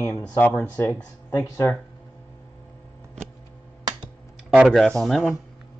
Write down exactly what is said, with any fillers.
Sovereign Sigs. Thank you, sir. Autograph on that one.